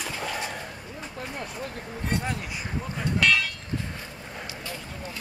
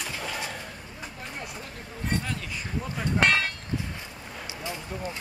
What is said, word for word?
Ну, понес, вроде бы глубина, ничего такая. Я уж думал,